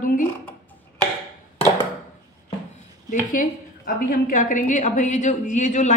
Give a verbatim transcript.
दूंगी। देखिए अभी हम क्या करेंगे, अब ये जो ये जो